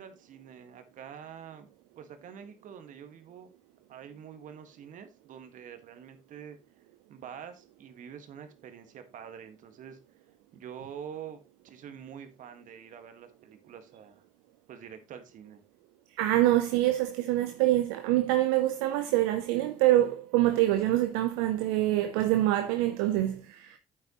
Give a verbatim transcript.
al cine. Acá, pues acá en México donde yo vivo hay muy buenos cines donde realmente vas y vives una experiencia padre. Entonces, yo sí soy muy fan de ir a ver las películas a, pues directo al cine. Ah, no, sí, eso es que es una experiencia. A mí también me gusta demasiado ir al cine, pero como te digo, yo no soy tan fan de, pues, de Marvel, entonces